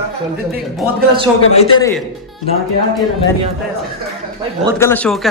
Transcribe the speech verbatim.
देख बहुत गलत शौक है भाई तेरे, ना क्या अकेला मैं नहीं आता है भाई, बहुत गलत शौक है।